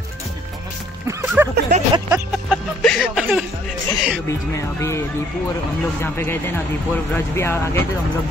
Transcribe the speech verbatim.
तो बीच में अभी दीपू और हम लोग जहाँ पे गए थे ना, दीपू और ब्रज भी आ गए थे, तो हम लोग